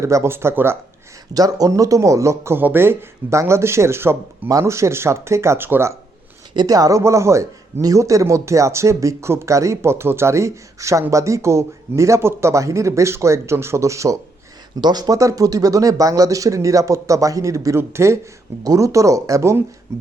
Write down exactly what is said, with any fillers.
ব্যবস্থা করা, যার অন্যতম লক্ষ্য হবে বাংলাদেশের সব মানুষের স্বার্থে কাজ করা। এতে আরও বলা হয়, নিহতের মধ্যে আছে বিক্ষোভকারী, পথচারী, সাংবাদিক ও নিরাপত্তা বাহিনীর বেশ কয়েকজন সদস্য। দশ পাতার প্রতিবেদনে বাংলাদেশের নিরাপত্তা বাহিনীর বিরুদ্ধে গুরুতর এবং